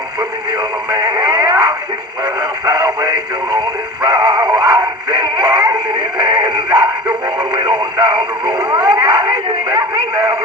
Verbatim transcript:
Put me the other man. Well, salvation on his brow. Then watching in his hands. The woman went on down the road.